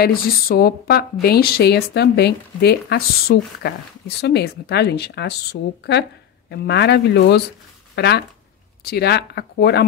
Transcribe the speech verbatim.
colheres de sopa bem cheias também de açúcar. Isso mesmo, tá, gente? Açúcar é maravilhoso para tirar a cor